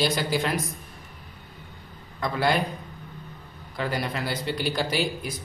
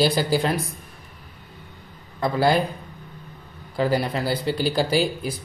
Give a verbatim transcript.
देख सकते friends, apply कर देना फ्रेंड्स। इस पर क्लिक करते ही इस